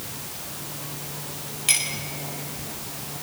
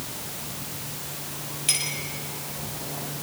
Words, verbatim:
(no speech)